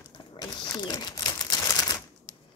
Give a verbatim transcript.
right here.